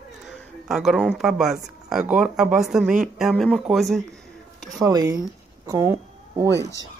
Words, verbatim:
Agora vamos para a base. Agora a base também é a mesma coisa que eu falei com o Edge.